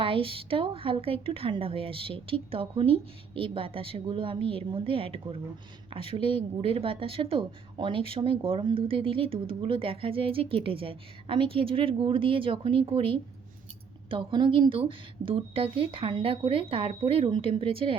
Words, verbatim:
পায়েসটাও হালকা একটু ঠান্ডা হয়ে আসে, ঠিক তখনই এই বাতাসাগুলো আমি এর মধ্যে অ্যাড করব। আসলে গুড়ের বাতাসা তো অনেক সময় গরম দুধে দিলে দুধগুলো দেখা যায় যে কেটে যায়। আমি খেজুরের গুড় দিয়ে যখনই করি তখনও কিন্তু দুধটাকে ঠান্ডা করে তারপরে রুম টেম্পারেচারে